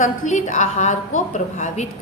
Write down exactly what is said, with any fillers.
संतुलित आहार को प्रभावित